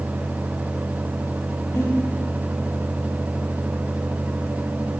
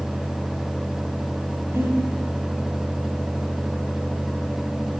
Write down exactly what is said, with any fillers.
(no speech)